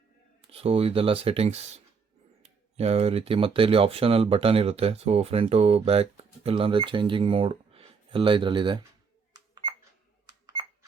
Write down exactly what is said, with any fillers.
So ಇದೆಲ್ಲ settings ಯಾವ್ಯಾವ ರೀತಿ. ಮತ್ತು ಇಲ್ಲಿ ಆಪ್ಷನಲ್ ಬಟನ್ ಇರುತ್ತೆ. ಸೊ ಫ್ರಂಟು ಬ್ಯಾಕ್ ಇಲ್ಲಾಂದರೆ ಚೇಂಜಿಂಗ್ ಮೋಡ್ ಎಲ್ಲ ಇದರಲ್ಲಿದೆ.